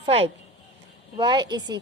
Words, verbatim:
five. Y is equal